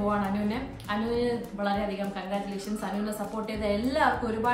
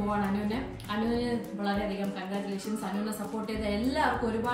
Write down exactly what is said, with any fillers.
അനുവിനെ അനുവിന് വളരെയധികം കൺഗ്രാറ്റുലേഷൻസ്. അനുവിനെ സപ്പോർട്ട് ചെയ്ത എല്ലാവർക്കും ഒരുപാട്